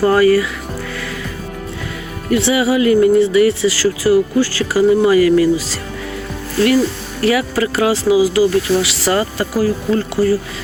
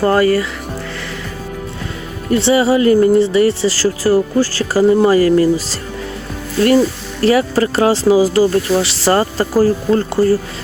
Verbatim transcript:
пає. І взагалі мені здається, що в цього кущика немає мінусів. Він як прекрасно оздобить ваш сад такою кулькою.